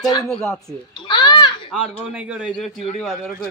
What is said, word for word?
कहीं में जात से आठ बो नहीं करो इधर चिवड़ी बात करो।